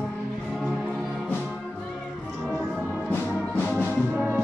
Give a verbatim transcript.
(no speech)